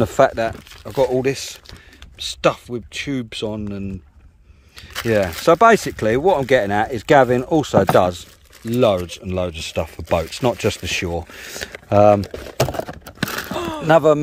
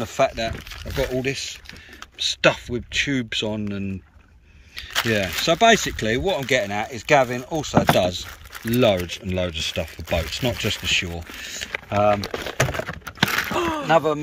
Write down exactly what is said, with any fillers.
The fact that I've got all this stuff with tubes on, and yeah, so basically what I'm getting at is Gavin also does loads and loads of stuff for boats, not just for shore. Um, another